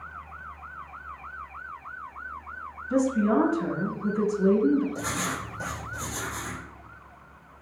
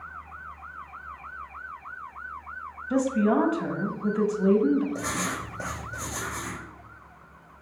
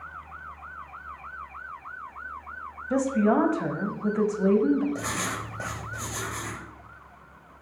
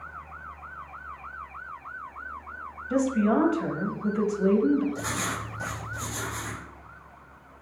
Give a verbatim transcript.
Just beyond her, with its waving